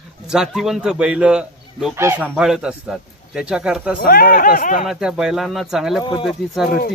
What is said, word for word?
जातिवंत बैल लोक सांभाळत असतात, त्याच्याकरता सांभाळत असताना त्या बैलांना चांगल्या पद्धतीचा रती